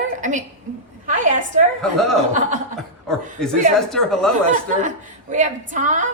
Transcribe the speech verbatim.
I mean, hi, Esther. Hello. Or is this have, Esther? Hello, Esther. We have Tom.